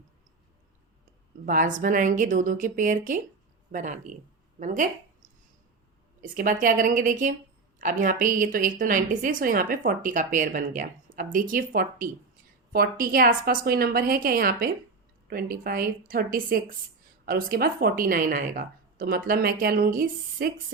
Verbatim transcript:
Bars बनाएंगे दो दो के पेयर के, बना दिए, बन गए। इसके बाद क्या करेंगे, देखिए अब यहाँ पे ये तो एक तो नाइन्टी सिक्स और यहाँ पे फोर्टी का पेयर बन गया। अब देखिए फोर्टी फोर्टी के आसपास कोई नंबर है क्या, यहाँ पे ट्वेंटी फाइव, थर्टी सिक्स और उसके बाद फोर्टी नाइन आएगा, तो मतलब मैं क्या लूँगी, सिक्स